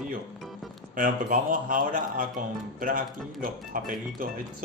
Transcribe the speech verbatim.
Tío. Bueno, pues vamos ahora a comprar aquí los papelitos estos.